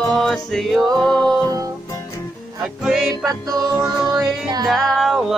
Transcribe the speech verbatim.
sa'yo. Ako'y patuloy na